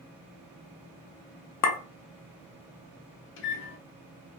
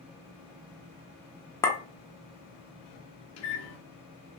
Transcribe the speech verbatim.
(no speech)